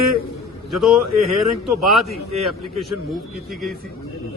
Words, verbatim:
ਜਦੋਂ ਇਹ ਹੀਅਰਿੰਗ ਤੋਂ ਬਾਅਦ ਹੀ ਇਹ ਐਪਲੀਕੇਸ਼ਨ ਮੂਵ ਕੀਤੀ ਗਈ ਸੀ।